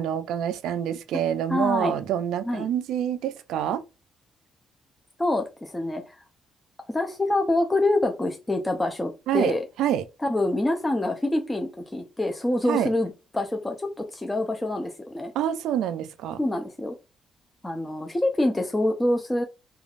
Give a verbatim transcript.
のお伺いしたんですけれども、はい。どんなはい。感じですか？そうですね。私が語学留学していた場所っはい、て、はい、多分皆さんがフィリピンと聞いて想像はい。する場所とはちょっと違う場所なんですよね。ああ、そうなんですか。そうなんですよ。あの、フィリピンって想像する